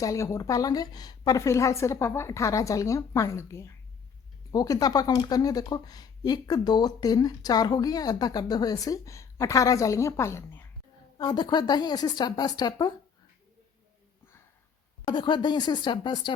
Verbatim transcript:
ਜਾਲੀਆਂ ਹੋਰ ਪਾ ਲਾਂਗੇ, ਪਰ ਫਿਲਹਾਲ ਸਿਰਫ ਆਪਾਂ ਅਠਾਰਾਂ ਜਾਲੀਆਂ ਪਾਉਣ ਲੱਗੇ ਹਾਂ। ਉਹ ਕਿੱਦਾਂ ਆਪਾਂ ਕਾਊਂਟ ਕਰਨੀ, ਦੇਖੋ ਇੱਕ ਦੋ ਤਿੰਨ ਚਾਰ ਹੋ ਗਈਆਂ, ਇੱਦਾਂ ਕਰਦੇ ਹੋਏ ਅਸੀਂ ਅਠਾਰਾਂ ਜਾਲੀਆਂ ਪਾ ਲੈਂਦੇ ਹਾਂ। ਆਹ ਦੇਖੋ ਇੱਦਾਂ ਹੀ ਅਸੀਂ ਸਟੈਪ ਬਾय ਸਟੈਪ, ਆਹ ਦੇਖੋ ਇੱਦਾਂ ਹੀ ਅਸੀਂ ਸਟੈਪ ਬਾय ਸਟੈਪ